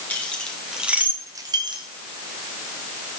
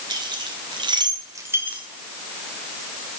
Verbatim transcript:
(no speech)